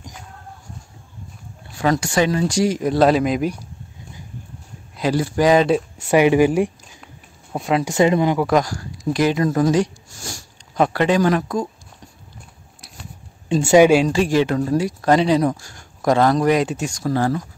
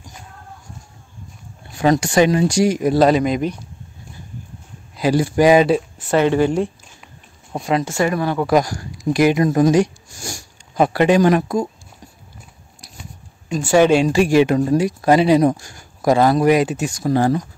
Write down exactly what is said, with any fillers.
Front side నుంచి వెళ్ళాలి, maybe helipad side వెళ్ళి ఆ ఫ్రంట్ సైడ్ మనకు ఒక గేట్ ఉంటుంది, అక్కడే మనకు ఇన్సైడ్ ఎంట్రీ గేట్ ఉంటుంది. కానీ నేను ఒక రాంగ్ వే అయితే తీసుకున్నాను.